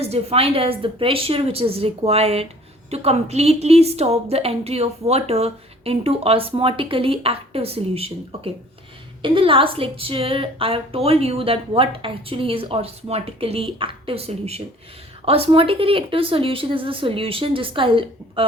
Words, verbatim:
is defined as the pressure which is required to completely stop the entry of water into osmotically active solution. Okay, in the last lecture I have told you that what actually is osmotically active solution. Osmotically active solution is a solution जिसका